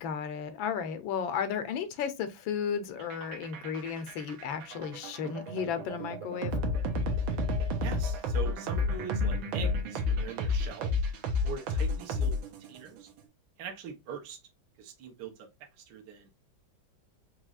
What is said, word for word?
Got it. All right. Well, are there any types of foods or ingredients that you actually shouldn't heat up in a microwave? Yes, so some foods like eggs, when they're in their shell or tightly sealed containers, can actually burst because steam builds up faster than